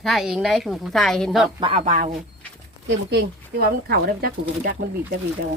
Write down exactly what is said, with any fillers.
ถ่ายเองได้ผู้ผู้ถ่ายเห็นทอดปลาเอาปลาคือมันเก่งที่ว่ามันเข่าได้จักกูกูจักมันบีบจะบีบจัง